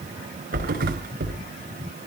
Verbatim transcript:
(no speech)